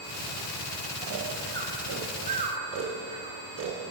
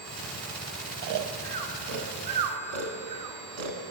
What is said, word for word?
(no speech)